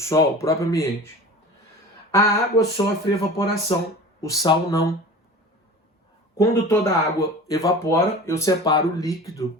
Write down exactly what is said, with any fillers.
sol, o próprio ambiente. A água sofre evaporação, o sal não. Quando toda a água evapora, eu separo o líquido